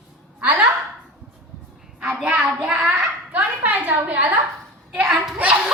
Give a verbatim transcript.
હાલો આજા આજા કોની પાસે જાવ હાલો એ